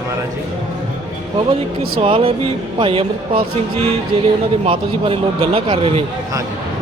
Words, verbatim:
महाराज जी बाबा जी एक सवाल है भी भाई अमृतपाल सिंह जी ਜਿਹੜੇ ਉਹਨਾਂ ਦੇ ਮਾਤਾ ਜੀ ਬਾਰੇ ਲੋਕ ਗੱਲਾਂ ਕਰ ਰਹੇ ਨੇ। ਹਾਂਜੀ